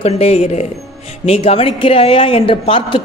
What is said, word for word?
கொண்டே இரு. நீ கவனிக்கிறாயா என்று பார்த்து